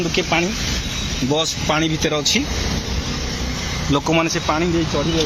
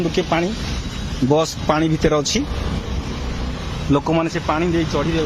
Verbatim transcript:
के पानी बस पानी भितर अच्छी लोक मैंने से पानी दे चढ़ी